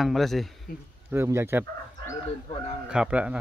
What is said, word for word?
มาแล้วสิเริ่มอยากจะขับแล้วนะ